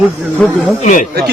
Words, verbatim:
Çok, çok, çok. Evet.